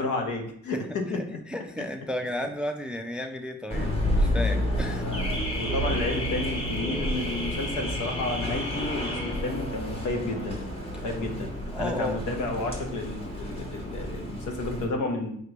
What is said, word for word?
عليك. انتوا يا جدعان دلوقتي يعني يعمل ايه طيب؟ مش فاهم. طبعا العيب التاني الكبير المسلسل الصراحة نهايته بالنسبة لي خايف جدا خايف جدا. انا كمتابع وعاشق للمسلسل ده كنت بتابعه من